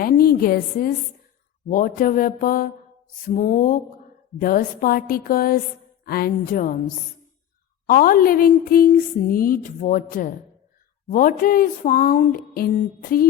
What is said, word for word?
many gases, water vapor, smoke, dust particles, and germs. All living things need water. Water is found in three